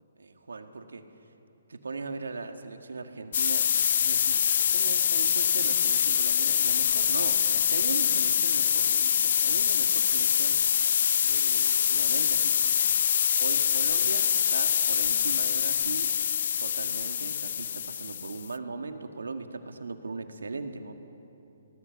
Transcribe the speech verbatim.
eh, Juan, porque te pones a ver a la selección argentina y decís, ¿cómo es la selección colombiana? A lo mejor no, porque hay una selección mejor que hay una mejor selección de Sudamérica que hoy Colombia está por encima de Brasil totalmente. Brasil está pasando por un mal momento, Colombia está pasando por un excelente momento.